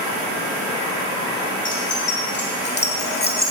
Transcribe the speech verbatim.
(no speech)